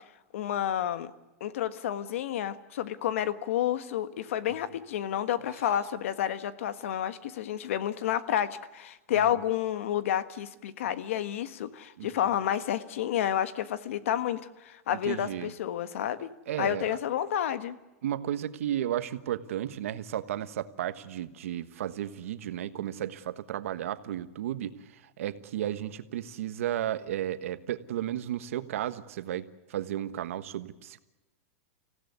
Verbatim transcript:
uma introduçãozinha sobre como era o curso e foi bem rapidinho, não deu para falar sobre as áreas de atuação. Eu acho que isso a gente vê muito na prática. Ter algum lugar que explicaria isso de forma mais certinha, eu acho que ia facilitar muito a vida das Entendi. pessoas, sabe? É, Aí eu tenho essa vontade. uma coisa que eu acho importante, né, ressaltar nessa parte de, de fazer vídeo, né, e começar de fato a trabalhar para o YouTube, é que a gente precisa, é, é, pe- pelo menos no seu caso, que você vai fazer um canal sobre psicologia,